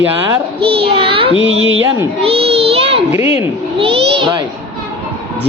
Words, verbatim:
R E E N green right